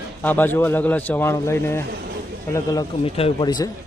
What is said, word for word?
આ બાજુ અલગ અલગ ચવાણો લઈને અલગ અલગ મીઠાઈઓ પડી છે।